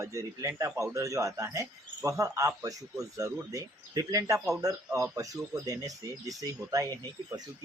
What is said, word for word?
जो रिप्लेंटा पाउडर जो आता है वह आप पशु को ज़रूर दें। रिप्लेंटा पाउडर पशुओं को देने से जिससे होता यह है कि पशु की